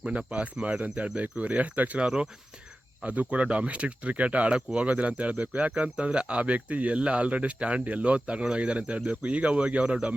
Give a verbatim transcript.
ಡಾಕ್ಯುಮೆಂಟ್ನ pass ಮಾಡಿರಿ ಅಂತ ಹೇಳಬೇಕು. ಇವ್ರು ಹೇಳಿದ ತಕ್ಷಣ ಅವರು ಅದು ಕೂಡ ಡೊಮೆಸ್ಟಿಕ್ ಕ್ರಿಕೆಟ್ ಆಡೋಕ್ಕೆ ಹೋಗೋದಿಲ್ಲ ಅಂತ ಹೇಳಬೇಕು. ಯಾಕಂತಂದರೆ ಆ ವ್ಯಕ್ತಿ ಎಲ್ಲ ಆಲ್ರೆಡಿ ಸ್ಟ್ಯಾಂಡ್ ಎಲ್ಲೋ ತಗೊಂಡೋಗಿದ್ದಾರೆ ಅಂತ ಹೇಳಬೇಕು. ಈಗ ಹೋಗಿ ಅವರ